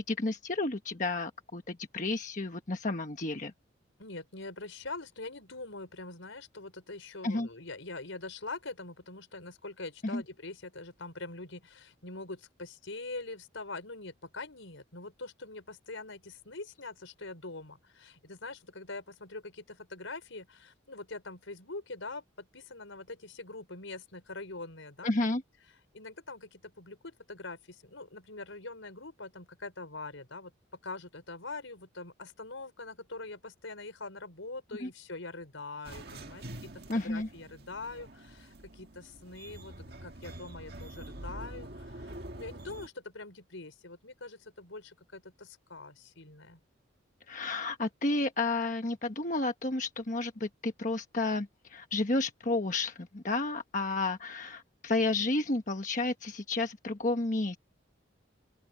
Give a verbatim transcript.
диагностировали у тебя какую-то депрессию вот на самом деле? Нет, не обращалась, но я не думаю, прям, знаешь, что вот это еще Мгм. я я я дошла к этому, потому что, насколько я читала, Мгм. депрессия, это же там прям люди не могут с постели вставать. Ну нет, пока нет. Но вот то, что мне постоянно эти сны снятся, что я дома. И ты знаешь, вот когда я посмотрю какие-то фотографии, ну вот я там в "Фейсбуке", да, подписана на вот эти все группы местные, районные, да. Мгм. Иногда там какие-то публикуют фотографии, с ну, например, районная группа, там какая-то авария, да, вот покажут эту аварию, вот там остановка, на которой я постоянно ехала на работу, и Мгм. все, я рыдаю, понимаешь? Какие-то Мгм. фотографии, я рыдаю, какие-то сны, вот это как я дома, я тоже рыдаю. Но я не думаю, что это прям депрессия. Вот мне кажется, это больше какая-то тоска сильная. А ты, а, не подумала о том, что, может быть, ты просто живешь прошлым, да, а твоя жизнь, получается, сейчас в другом месте?